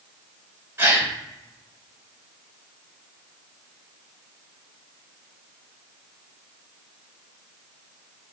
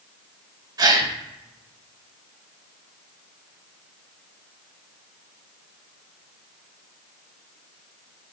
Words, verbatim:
(no speech)